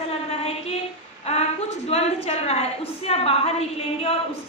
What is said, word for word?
लग रहा है कि आ, कुछ द्वंद्व चल रहा है, उससे आप बाहर निकलेंगे और उस